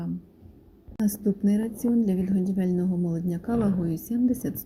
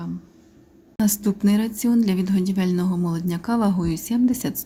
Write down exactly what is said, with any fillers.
Наступний раціон для відгодівельного молодняка вагою сімдесят